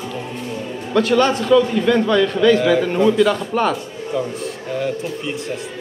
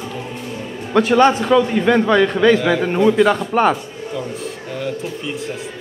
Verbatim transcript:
Wat is je laatste grote event waar je geweest bent en hoe heb je dat geplaatst? Uh, top vierenzestig.